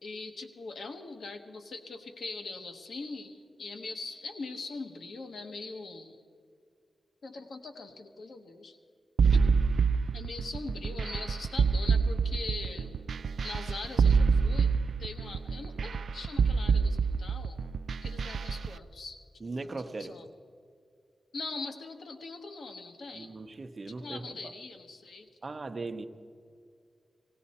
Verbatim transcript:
E, tipo, é um lugar que você que eu fiquei olhando assim, e é meio, é meio sombrio, né? Meio. Tem um telefone tocando, porque depois eu vejo. É meio sombrio, é meio assustador, né? Porque nas áreas onde eu fui, tem uma. Eu não, como que chama aquela área do hospital que eles levam os corpos? Tipo, necrotério. Não, mas tem outro, tem outro nome, não tem? Não esqueci, tipo não sei. Uma lavanderia, não sei. Ah, A D M.